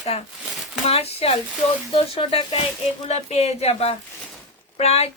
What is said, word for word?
টাকা, মার্শাল চোদ্দশো টাকায় এগুলা পেয়ে যাবা। প্রায়